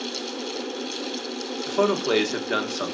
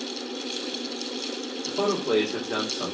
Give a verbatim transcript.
The photoplays have done some